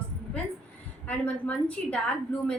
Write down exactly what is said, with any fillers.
వస్తుంది friends. And మనకి మంచి డార్క్ బ్లూ మీద